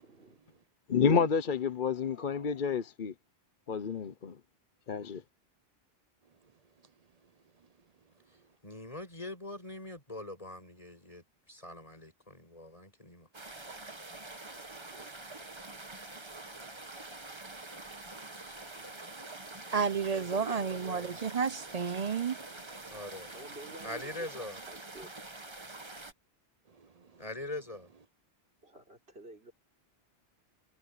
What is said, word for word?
نیما داشت اگه بازی میکنی بیا جای اسپی. بازی نمیکنی کجه؟ نیما یه بار نمیاد بالا با هم دیگه یه سلام علیک کنیم واقعا که نیما علی رضا امیر مالکی هستین؟ آره علی رضا علی رضا